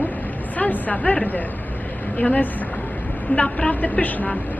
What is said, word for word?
salsa verde i ona jest naprawdę pyszna.